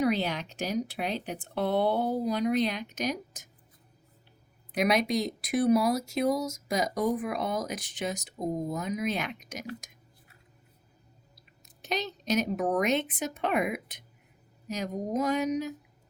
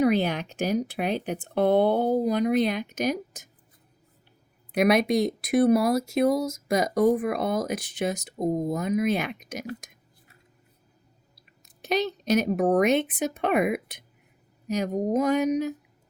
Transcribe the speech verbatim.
reactant, right? That's all one reactant. There might be two molecules, but overall it's just one reactant. Okay, and it breaks apart. I have one